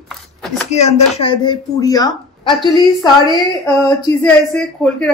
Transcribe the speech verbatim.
इसके अंदर शायद है पूड़िया। एक्चुअली सारे चीजें ऐसे खोल के